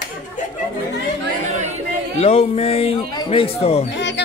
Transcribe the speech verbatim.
Lo mein meestal.